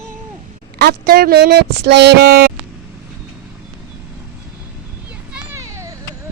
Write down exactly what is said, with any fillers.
After minutes later,